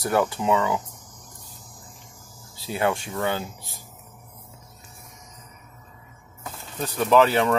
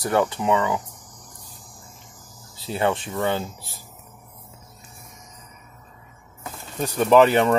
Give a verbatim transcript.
It out tomorrow. See how she runs. This is the body I'm running.